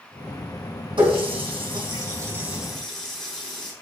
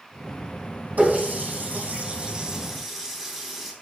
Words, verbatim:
(no speech)